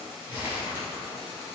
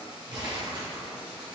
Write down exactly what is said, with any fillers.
(no speech)